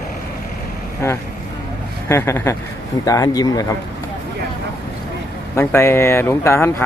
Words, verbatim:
หลวงตาท่านยิ้มเลยครับตั้งแต่หลวงตาท่านผ่า